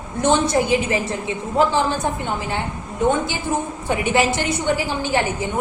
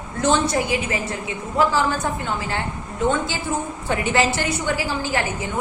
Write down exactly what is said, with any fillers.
Loan चाहिए debenture के through, बहुत नॉर्मल सा फिनोमिना है। लोन के थ्रू सॉरी डिवेंचर इशू करके कंपनी क्या लेती है,